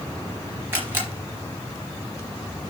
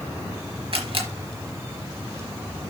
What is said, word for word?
(no speech)